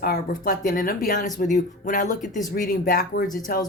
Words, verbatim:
are reflecting. And I'll be honest with you, when I look at this reading backwards, it tells